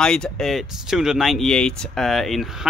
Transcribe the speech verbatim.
It's two hundred ninety-eight uh, in